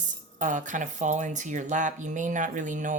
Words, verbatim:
uh, kind of fall into your lap. You may not really know